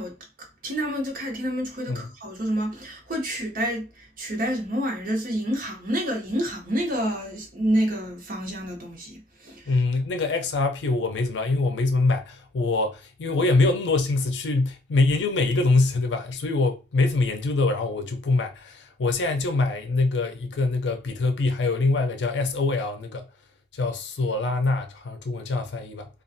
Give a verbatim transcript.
听他们就开始听他们吹的可好，说什么会取代取代什么玩意儿，就是银行那个银行那个那个方向的东西。嗯，那个 X R P 我没怎么样，因为我没怎么买，我因为我也没有那么多心思去每研究每一个东西，对吧？所以我没怎么研究的，然后我就不买。我现在就买那个一个那个比特币，还有另外一个叫 S O L 那个叫索拉纳，好像中文这样翻译吧。